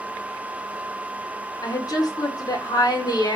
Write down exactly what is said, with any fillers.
I had just lifted it high in the air.